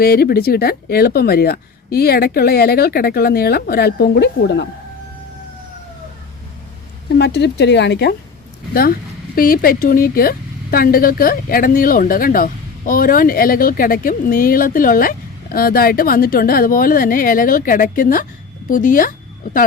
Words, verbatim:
വേര് പിടിച്ചു കിട്ടാൻ എളുപ്പം വരിക. ഈ ഇടയ്ക്കുള്ള ഇലകൾക്കിടയ്ക്കുള്ള നീളം ഒരല്പവും കൂടി കൂടണം. മറ്റൊരു ചെടി കാണിക്കാം. ഇതാ ഇപ്പോൾ ഈ പെറ്റൂണിയക്ക് തണ്ടുകൾക്ക് ഇടനീളമുണ്ട്, കണ്ടോ? ഓരോ ഇലകൾക്കിടയ്ക്കും നീളത്തിലുള്ള ഇതായിട്ട് വന്നിട്ടുണ്ട്. അതുപോലെ തന്നെ ഇലകൾക്കിടയ്ക്കുന്ന പുതിയ